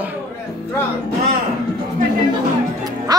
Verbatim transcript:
Drunk.